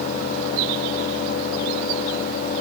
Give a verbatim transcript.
(no speech)